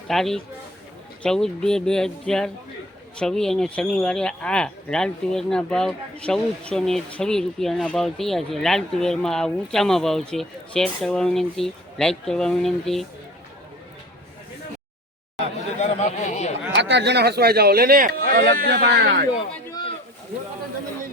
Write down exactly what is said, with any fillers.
તારીખ ચૌદ બે બે હજાર છવ્વીસ અને શનિવારે આ લાલ તુવેરના ભાવ ચૌદસો ને છવ્વીસ રૂપિયાના ભાવ થયા છે. લાલ તુવેરમાં આ ઊંચામાં ભાવ છે. શેર કરવા વિનંતી, લાઈક કરવા વિનંતી. આઠ જણા હસવાઈ જાઓ લે ને.